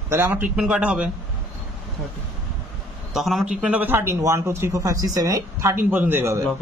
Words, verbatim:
তাহলে আমার ট্রিটমেন্ট কয়টা হবে তখন আমার ট্রিটমেন্ট হবে thirteen one two three four five six seven eight thirteen পর্যন্ত এইভাবে